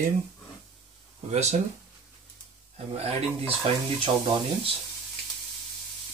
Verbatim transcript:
Same vessel, I'm adding these finely chopped onions.